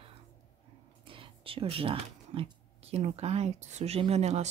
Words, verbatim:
Deixa eu já. Aqui no... Ai, sujei meu negócio